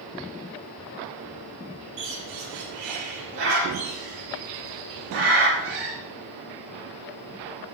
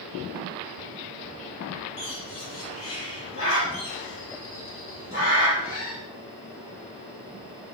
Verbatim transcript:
(no speech)